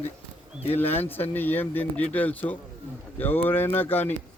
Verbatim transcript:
ఈ ల్యాండ్స్ అన్నీ ఏం దీని డీటెయిల్స్ ఎవరైనా కానీ